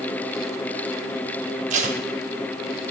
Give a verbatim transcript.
(no speech)